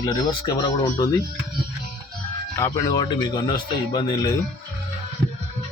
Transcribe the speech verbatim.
ఇలా reverse camera కూడా ఉంటుంది. టాప్ ఎండ్ కాబట్టి మీకు అన్నీ వస్తాయి, ఇబ్బంది ఏం లేదు.